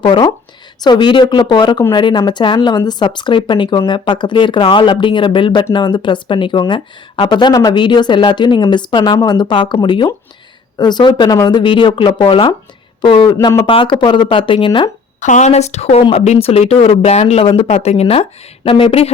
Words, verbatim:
போகிறோம். ஸோ வீடியோக்குள்ளே போகிறதுக்கு முன்னாடி நம்ம சேனலை வந்து சப்ஸ்கிரைப் பண்ணிக்கோங்க. பக்கத்துலேயே இருக்கிற ஆல் அப்படிங்கிற பெல் பட்டனை வந்து ப்ரெஸ் பண்ணிக்கோங்க. அப்போ தான் நம்ம வீடியோஸ் எல்லாத்தையும் நீங்கள் மிஸ் பண்ணாமல் வந்து பார்க்க முடியும். ஸோ இப்போ நம்ம வந்து வீடியோக்குள்ளே போகலாம். இப்போது நம்ம பார்க்க போகிறது பார்த்தீங்கன்னா ஹானஸ்ட் ஹோம் அப்படின்னு சொல்லிட்டு ஒரு பிராண்டில் வந்து பார்த்தீங்கன்னா நம்ம எப்படி